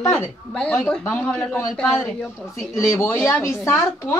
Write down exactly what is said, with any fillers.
Padre, oiga, vamos a hablar con el padre. Sí, le voy a avisar cuando